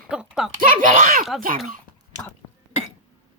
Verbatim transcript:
Gel buraya. Gel buraya.